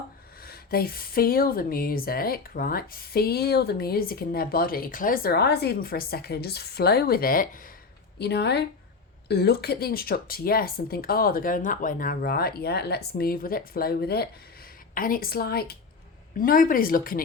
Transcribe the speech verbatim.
They feel the music, right? Feel the music in their body. Close their eyes even for a second and just flow with it, you know? Look at the instructor, yes, and think, oh, they're going that way now, right? Yeah, let's move with it, flow with it. And it's like, nobody's looking at